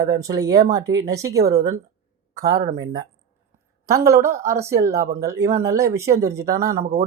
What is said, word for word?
அதன் சொல்லி ஏமாற்றி நெசிக்க வருவதன் காரணம் என்ன? தங்களோட அரசியல் லாபங்கள். இவன் நல்ல விஷயம் தெரிஞ்சுட்டானா நமக்கு